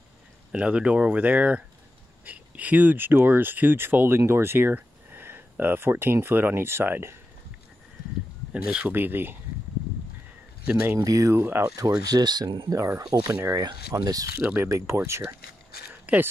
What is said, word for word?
Another door over there. Huge doors, huge folding doors here. Uh, fourteen foot on each side. And this will be the the main view out towards this and our open area on this. There'll be a big porch here.